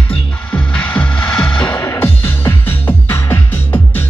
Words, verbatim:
(no speech)